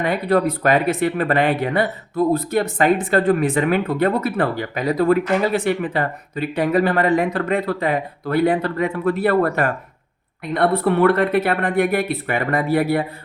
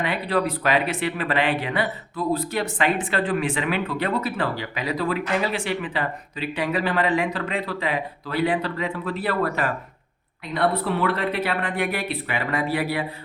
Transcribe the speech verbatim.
है कि जो अब स्क्वायर के शेप में बनाया गया ना, तो उसके अब साइड्स का जो मेजरमेंट हो गया वो कितना हो गया। पहले तो वो रेक्टेंगल के शेप में था, तो रेक्टेंगल में हमारा लेंथ और ब्रेथ होता है, तो वही लेंथ और ब्रेथ हमको दिया हुआ था, लेकिन अब उसको मोड़ करके क्या बना दिया गया, एक स्क्वायर बना दिया गया।